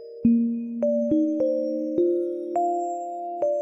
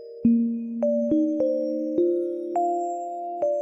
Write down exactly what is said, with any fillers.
(no speech)